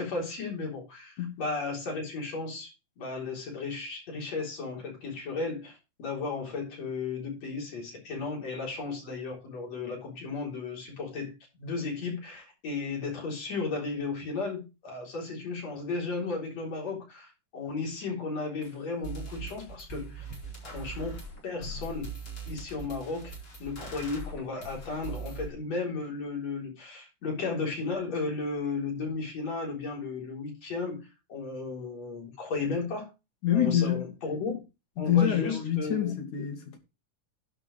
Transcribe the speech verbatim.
facile, mais bon, bah, ça reste une chance, bah, le cette rich richesse, en fait, culturelle, d'avoir, en fait, heu, deux pays, c'est c'est énorme et la chance d'ailleurs, lors de la coupe du monde, de supporter deux équipes et d'être sûr d'arriver au final, bah, ça, c'est une chance. Déjà, nous, avec le Maroc, on estime qu'on avait vraiment beaucoup de chance parce que, franchement, personne ici au Maroc ne croyait qu'on va atteindre, en fait, même le le le le quart de finale, heu, le le demi-finale ou bien le le huitième, on croyait même pas. Mais oui, On déjà, s'en pour nous, on va déjà aller en juste, huitième, heu c'était c'était